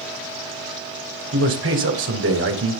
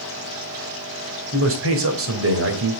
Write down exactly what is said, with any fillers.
You must pace up some day, Ike.